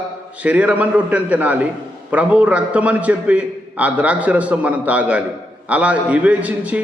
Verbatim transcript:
శరీరమని రొట్టెని తినాలి, ప్రభువు రక్తమని చెప్పి ఆ ద్రాక్షరసం మనం తాగాలి. అలా వివేచించి